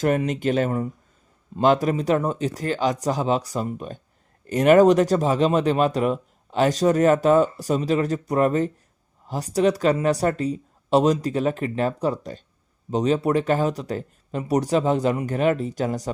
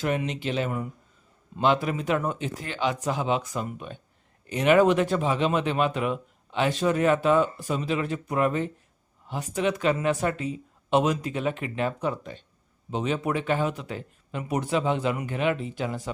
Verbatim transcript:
यांनी केलाय म्हणून. मात्र मित्रांनो, इथे आजचा हा भाग संपतोय. येणाऱ्या उद्याच्या भागामध्ये मात्र ऐश्वर्या आता सौमित्रकडचे पुरावे हस्तगत करण्यासाठी अवंतिकेला किडनॅप करत आहे. बघूया पुढे काय होतं ते. पण पुढचा भाग जाणून घेण्यासाठी चॅनल